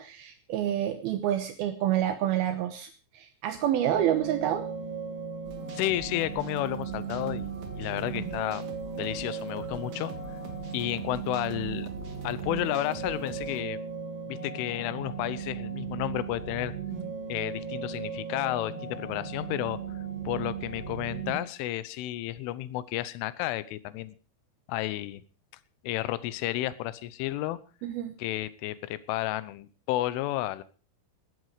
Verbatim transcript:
eh, y pues eh, con el, con el arroz. ¿Has comido lomo saltado? Sí, sí, he comido lomo saltado y, y la verdad que está delicioso, me gustó mucho. Y en cuanto al, al pollo a la brasa, yo pensé que, viste que en algunos países el mismo nombre puede tener eh, distinto significado, distinta preparación, pero por lo que me comentas, eh, sí es lo mismo que hacen acá, eh, que también hay eh, roticerías, por así decirlo, Uh-huh. que te preparan un pollo a la